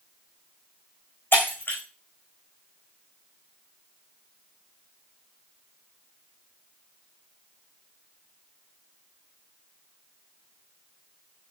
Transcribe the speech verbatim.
(no speech)